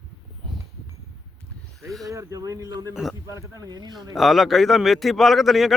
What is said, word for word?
ਕਈ ਤਾਂ ਯਾਰ ਜਮੇ ਨਹੀਂ ਲਾਉਂਦੇ ਮੇਥੀ ਪਾਲਕ ਧਨੀਆ ਨਹੀਂ ਲਾਉਂਦੇ। ਆ ਲੈ ਕਈ ਤਾਂ ਮੇਥੀ ਪਾਲਕ ਧਨੀਆ